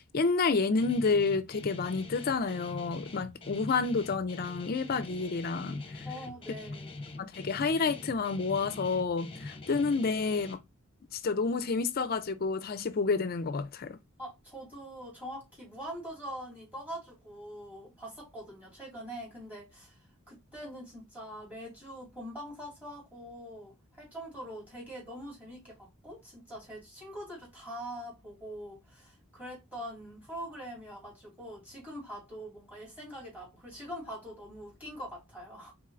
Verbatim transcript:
옛날 예능들 되게 많이 뜨잖아요. 막 무한도전이랑 일 박 이 일이랑 어, 네. 되게 하이라이트만 모아서 뜨는데 막 진짜 너무 재밌어가지고 다시 보게 되는 것 같아요. 아, 저도 정확히 무한도전이 떠가지고 봤었거든요, 최근에. 근데 그때는 진짜 매주 본방사수하고 할 정도로 되게 너무 재밌게 봤고, 진짜 제 친구들도 다 보고 그랬던 프로그램이어가지고 지금 봐도 뭔가 옛 생각이 나고, 그리고 지금 봐도 너무 웃긴 것 같아요.